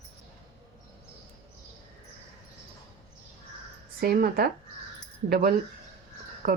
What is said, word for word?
same आता double